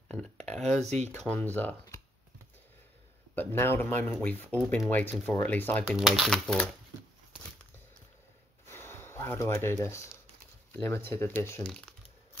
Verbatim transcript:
and Erzi Konsa. But now the moment we've all been waiting for, or at least I've been waiting for. How do I do this? Limited edition.